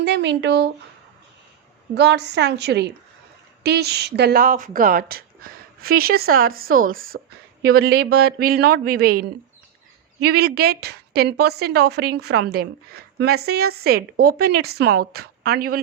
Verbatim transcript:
them into God's sanctuary. Teach the law of God. Fishes are souls. Your labor will not be vain. You will get ten percent offering from them. Messiah said, open its mouth and you will